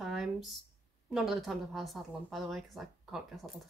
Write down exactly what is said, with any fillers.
times. None of the times I've had a saddle on, by the way, because I can't get a saddle to